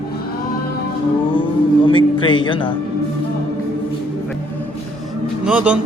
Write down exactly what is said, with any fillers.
Oh, may crayon ah. No, don't